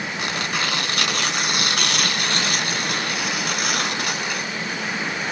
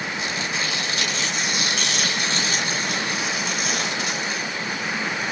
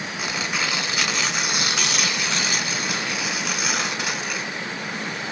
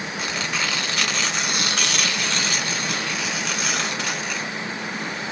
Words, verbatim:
(no speech)